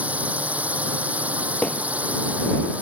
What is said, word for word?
(no speech)